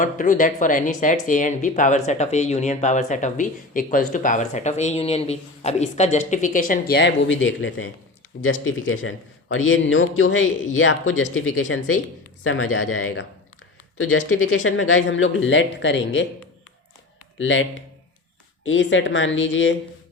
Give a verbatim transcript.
Not true that for any sets A and B power set of A union power set of B equals to power set of A union B। अब इसका justification क्या है वो भी देख लेते हैं, जस्टिफिकेशन। और ये नो क्यों है ये आपको जस्टिफिकेशन से ही समझ आ जाएगा। तो जस्टिफिकेशन में गाइज हम लोग लेट करेंगे, लेट ए सेट मान लीजिए